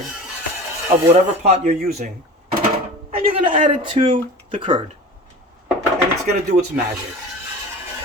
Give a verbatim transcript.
of whatever pot you're using, and you're going to add it to the curd. And it's going to do its magic.